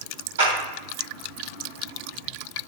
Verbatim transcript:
(no speech)